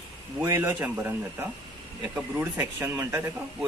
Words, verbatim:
वयलो चॅम्बरान जाता, हेका ब्रूड सेक्शन म्हणटा, तेका